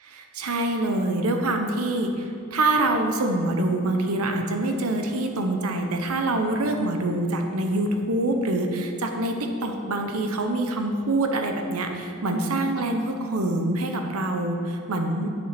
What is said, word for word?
ใช่เลย ด้วยความที่ถ้าเราสุ่มมาดู บางทีเราอาจจะไม่เจอที่ตรงใจ แต่ถ้าเราเลือกมาดูจากในยูทูบ หรือจากใน TikTok บางทีเขามีคำพูด อะไรแบบเนี้ย เหมือนสร้างแรงฮึกเหิมให้กับเรา เหมือน